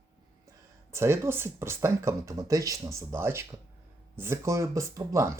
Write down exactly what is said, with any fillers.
Це є досить простенька математична задачка, з якою без проблем